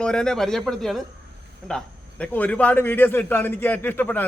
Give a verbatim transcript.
ഓരോന്നെ പരിചയപ്പെടുത്തിയാണ് കണ്ടാ. ഇതൊക്കെ ഒരുപാട് വീഡിയോസ് ഇട്ടാണ് എനിക്ക് ഏറ്റവും ഇഷ്ടപ്പെട്ടാണ്.